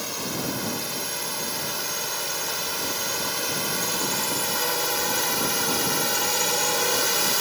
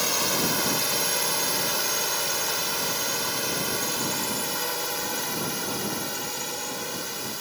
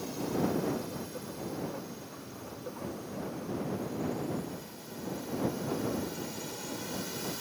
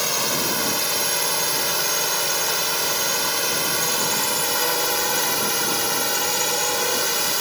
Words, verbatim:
(no speech)